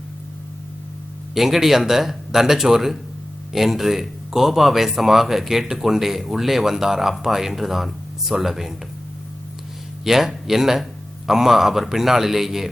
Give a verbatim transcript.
எங்கடி அந்த தண்டச்சோறு என்று கோபாவேசமாக கேட்டுக்கொண்டே உள்ளே வந்தார் அப்பா என்றுதான் சொல்ல வேண்டும். ஏன் என்ன? அம்மா அவர் பின்னாளிலேயே